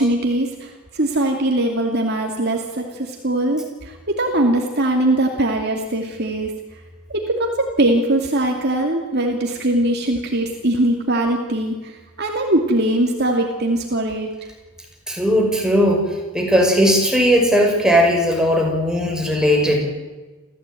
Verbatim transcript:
opportunities, society label them as less successful without understanding the barriers they face. It becomes a painful cycle where discrimination creates inequality and then blames the victims for it. True, true. Because history itself carries a lot of wounds related